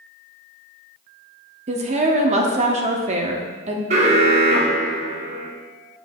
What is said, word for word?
His hair and mustache are fair, and